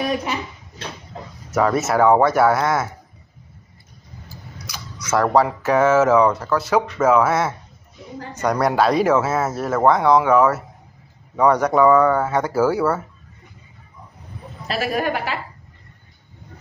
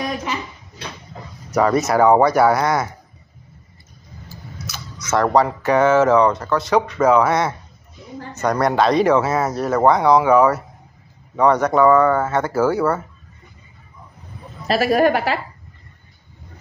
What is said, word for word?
Trời biết xài đồ quá trời ha. Xài quanh cơ đồ, sẽ có súp đồ ha. Xài men đẩy đồ ha, vậy là quá ngon rồi. Rồi chắc lo hai tấc rưỡi quá. Hai tấc rưỡi hay ba tấc?